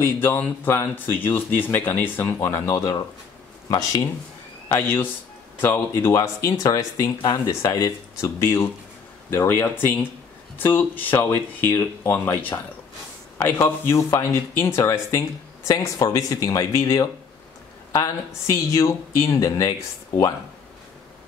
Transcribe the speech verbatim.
We don't plan to use this mechanism on another machine. I just thought it was interesting and decided to build the real thing to show it here on my channel. I hope you find it interesting. Thanks for visiting my video and see you in the next one.